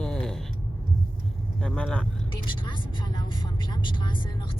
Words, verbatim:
Äh, ja, mal la. Dem Straßenverlauf von Klammstraße noch